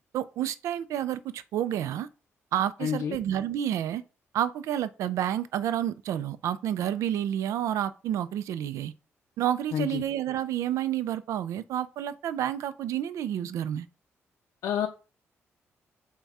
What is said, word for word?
तो उस टाइम पे अगर कुछ हो गया, आपके हाँ सर पे जी। घर भी है, आपको क्या लगता है बैंक अगर हम चलो आपने घर भी ले लिया और आपकी नौकरी चली गई। नौकरी हाँ चली जी। गई अगर आप ईएमआई नहीं भर पाओगे तो आपको लगता है बैंक आपको जीने देगी उस घर में? अ